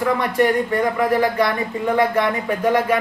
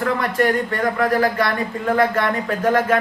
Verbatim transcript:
అవసరం వచ్చేది పేద ప్రజలకు కానీ, పిల్లలకు కానీ, పెద్దలకు కానీ